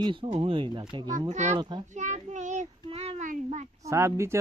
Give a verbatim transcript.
શું હોય લા કઈ હિંમત વાળો થાય સાપ ને એક મારવાની વાત સાપ બિચારો